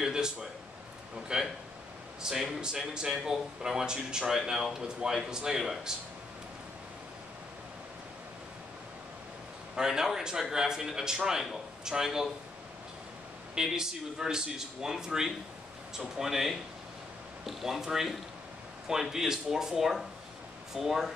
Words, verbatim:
here this way. Okay? Same, same example, but I want you to try it now with y equals negative x. Alright, now we're going to try graphing a triangle. Triangle A B C with vertices one, three, so point A, one, three. Point B is four, four, four,